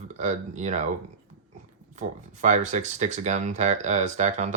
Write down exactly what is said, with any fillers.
uh, you know, four, five or six sticks of gum ta- uh, stacked on top.